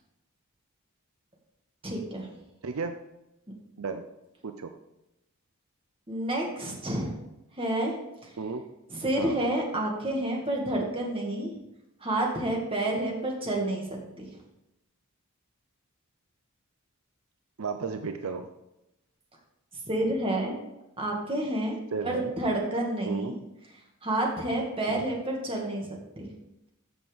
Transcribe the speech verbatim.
ठीक है ठीक है डन पूछो। नेक्स्ट है सिर है आंखें हैं पर धड़कन नहीं, हाथ है पैर है पर चल नहीं सकती। वापस रिपीट करो। सिर है आंखें हैं पर धड़कन नहीं, हाथ है पैर है पर चल नहीं सकती।